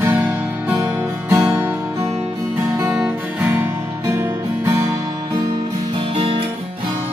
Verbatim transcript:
(no speech)